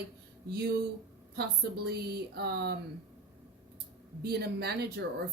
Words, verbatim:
you possibly um, being a manager or